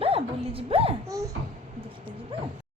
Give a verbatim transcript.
ବୁଲି ଯିବା ଦେଖିତେ ଯିବା।